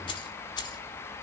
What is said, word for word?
(no speech)